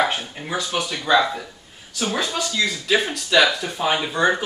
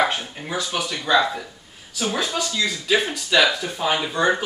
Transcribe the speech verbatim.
and we're supposed to graph it. So we're supposed to use different steps to find the vertical